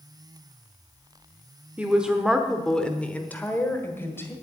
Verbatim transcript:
He was remarkable in the entire and continuous